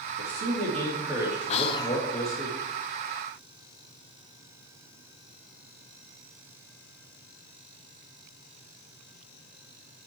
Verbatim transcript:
but soon they gained courage to look more closely.